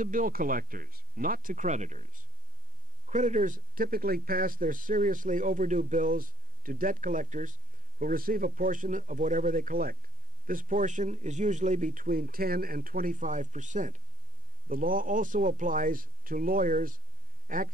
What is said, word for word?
to bill collectors, not to creditors. Creditors typically pass their seriously overdue bills to debt collectors, who receive a portion of whatever they collect. This portion is usually between ten and twenty-five percent. The law also applies to lawyers